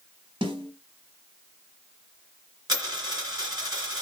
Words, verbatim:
(no speech)